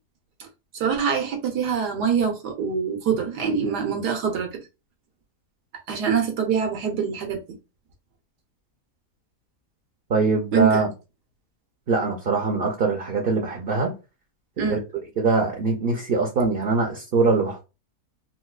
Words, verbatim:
بصراحة أي حتة فيها مية وخ... وخضرة، يعني م- منطقة خضرة كده، عشان أنا في الطبيعة بحب الحاجات دي. طيب وأنت؟ آه، لا انا بصراحه من اكتر الحاجات اللي بحبها، تقدر مم. تقولي كده، ن- نفسي اصلا، يعني انا الصوره اللي بحط